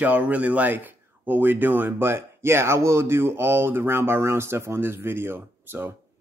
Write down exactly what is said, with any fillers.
y'all really like what we're doing. But yeah, I will do all the round by round stuff on this video. So